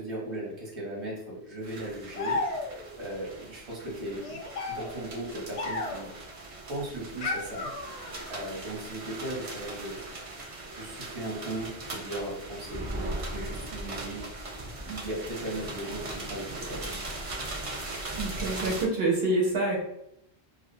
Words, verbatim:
Dire: «Ouh là là, qu'est-ce qu'elle va mettre? Je vais la juger». Heu, je pense que tu es dans ton groupe de personnes qui pensent le plus à ça. Heu, donc si c'était toi, j'essaierais de de souffler un peu, de dire: «Pensez que je suis unique, il y a peut-être un autre niveau». OK, bah écoute, je vais essayer ça